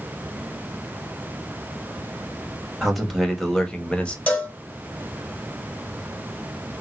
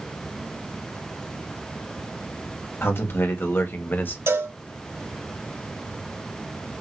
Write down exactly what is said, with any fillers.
Contemplated the lurking menace.